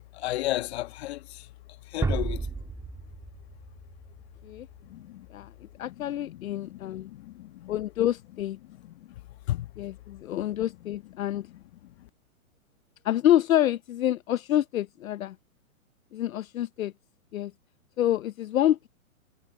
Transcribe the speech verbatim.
Ah, yes, I've heard, I've heard of it. Okay. Yeah, it's actually in um Ondo State. Yes, it's Ondo State, and I'm no sorry, it is in Osun State rather. It's in Osun State. Yes. So it is one.